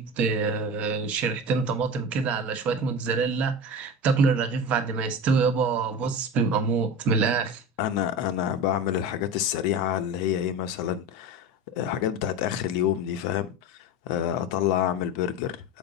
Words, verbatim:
آه، شريحتين طماطم كده على شوية موتزاريلا. تاكل الرغيف بعد ما يستوي يابا، بص بيبقى موت من الآخر. انا انا بعمل الحاجات السريعه اللي هي ايه مثلا، حاجات بتاعت اخر اليوم دي، فاهم؟ آه، اطلع اعمل برجر،